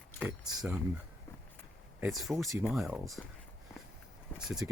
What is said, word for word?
it's um, it's forty miles. So to